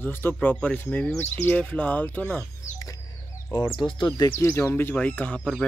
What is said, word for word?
दोस्तों प्रॉपर इसमें भी मिट्टी है फिलहाल तो ना। और दोस्तों देखिए ज़ॉम्बीज भाई कहाँ पर